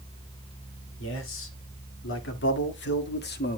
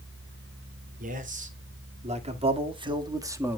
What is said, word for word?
Yes, like a bubble filled with smoke.